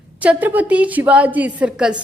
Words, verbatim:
Chhatrapati Shivaji circle